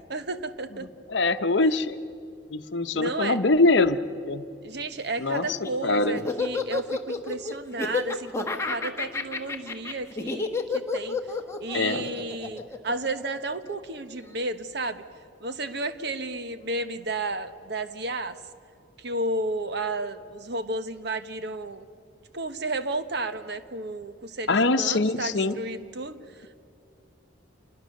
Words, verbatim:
É, hoje e funciona Não como uma é? beleza. Gente, é cada Nossa, coisa cara. que eu fico impressionada, assim, com cada tecnologia que, que tem. É. E às vezes dá até um pouquinho de medo, sabe? Você viu aquele meme da, das I As? Que o, a- os robôs invadiram, tipo, se revoltaram, né, com, com os seres Ah, humanos, sim, tá sim. destruindo tudo.